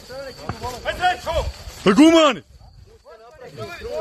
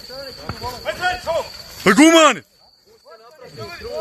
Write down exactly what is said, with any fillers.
Herr Gumann!